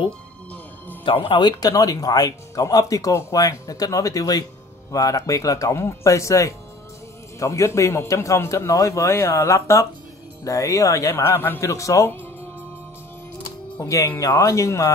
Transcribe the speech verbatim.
Cổng a u ích kết nối điện thoại, cổng optical quang để kết nối với ti vi, và đặc biệt là cổng pê xê, cổng u ét bê một chấm không kết nối với uh, laptop để uh, giải mã âm thanh kỹ thuật số. Một dàn nhỏ nhưng mà